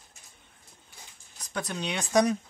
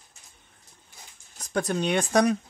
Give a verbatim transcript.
Specem nie jestem.